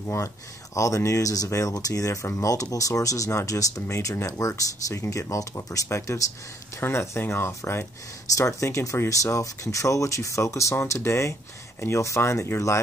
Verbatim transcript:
you want. All the news is available to you there from multiple sources, not just the major networks, so you can get multiple perspectives. Turn that thing off, right? Start thinking for yourself. Control what you focus on today, and you'll find that your life